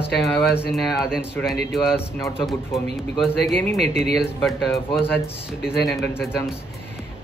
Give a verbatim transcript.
time I was in uh, Athens student, it was not so good for me because they gave me materials, but uh, for such design entrance exams